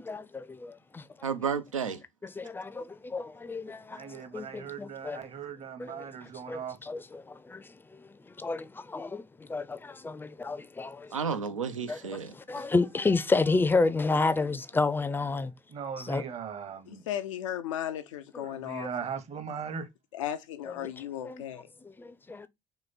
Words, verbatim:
Her birthday. I get it, but I heard, uh, I heard uh, monitors going off. I don't know what he said. He, he said he heard matters going on. No, so, the um, he said he heard monitors going the, off. The uh, hospital monitor asking, "Are you okay?"